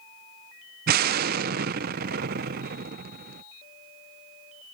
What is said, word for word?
(no speech)